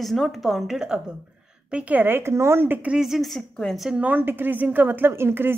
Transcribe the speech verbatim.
Is not bounded above. भाई कह रहा है एक नॉन डिक्रीजिंग सीक्वेंस है, नॉन डिक्रीजिंग का मतलब इंक्रीजिंग